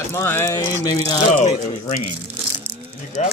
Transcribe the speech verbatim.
Mine, maybe not. No, it was ringing. Did you grab it?